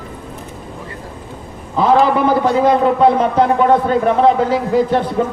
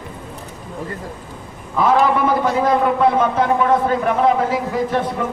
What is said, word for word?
ఆరో బొమ్మకు పదివేల రూపాయలు మొత్తాన్ని కూడా శ్రీ భ్రమరా బిల్డింగ్ ఫీచర్స్